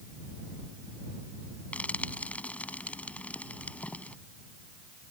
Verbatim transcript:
(no speech)